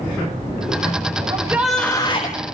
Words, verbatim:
God!